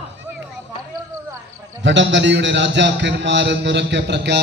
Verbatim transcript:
വടംവലിയുടെ രാജാക്കന്മാരെന്നുറക്കെ പ്രഖ്യാപിച്ചു.